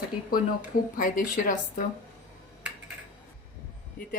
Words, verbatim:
साठी पण खूप फायदेशीर असतं. इथे